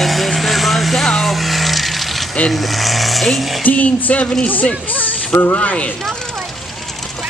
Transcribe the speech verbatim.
And Mister Martel in eighteen seventy-six for Ryan.